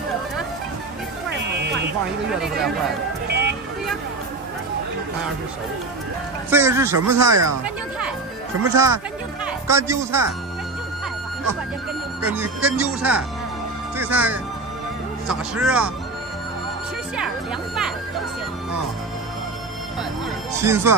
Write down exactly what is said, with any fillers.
你放一个月都不带坏的。对呀。看样是熟。这个是什么菜呀？干韭菜。什么菜？干韭菜。干韭菜。干韭菜吧，管叫干韭菜。干干韭菜。这菜咋吃啊？吃馅儿、凉拌都行。啊。心蒜。